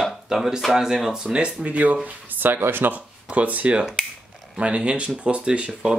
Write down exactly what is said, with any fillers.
Ja, dann würde ich sagen, sehen wir uns zum nächsten Video. Ich zeige euch noch kurz hier meine Hähnchenbrust, die ich hier vor